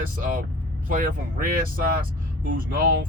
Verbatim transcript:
a player from Red Sox who's known